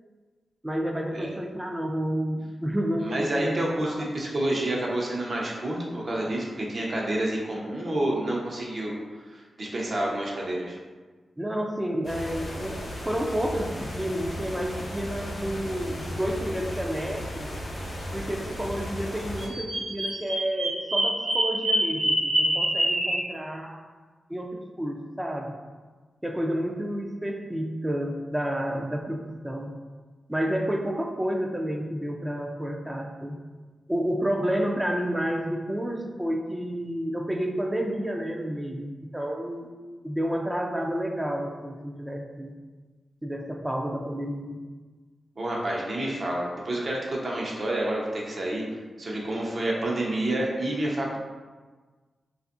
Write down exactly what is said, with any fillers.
Mas vai ter que entrar, não. Mas aí teu curso de psicologia acabou sendo mais curto por causa disso? Porque tinha cadeiras em comum ou não conseguiu dispensar algumas cadeiras? Não, sim. É, foram poucas disciplinas, tinha mais disciplinas nos dois primeiros semestres, porque psicologia tem muita disciplina que é só da psicologia mesmo, assim, você não consegue encontrar em outros cursos, sabe? Que é coisa muito específica da, da profissão. Mas é, foi pouca coisa também que deu para cortar. Assim. O, o problema para mim mais do curso foi que eu peguei pandemia, né, no meio. Então, deu uma atrasada legal, assim, se tivesse tido essa pausa da pandemia. Bom, rapaz, nem me fala. Depois eu quero te contar uma história, agora eu vou ter que sair, sobre como foi a pandemia e minha faculdade.